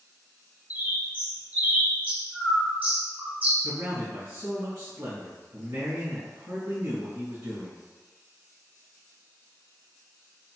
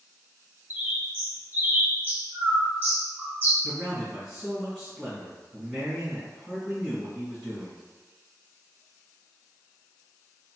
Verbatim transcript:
Surrounded by so much splendor, the marionette hardly knew what he was doing.